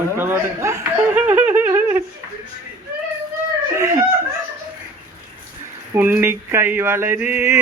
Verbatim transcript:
ഉണ്ണിക്കൈ വളരെ